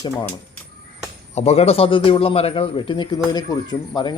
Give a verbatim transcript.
ആവശ്യമാണ്. അപകട സാധ്യതയുള്ള മരങ്ങൾ വെട്ടിനീക്കുന്നതിനെക്കുറിച്ചും മരങ്ങൾ